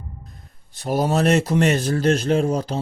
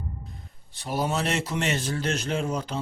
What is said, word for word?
Assalomu alaykum izleyiciler, vatan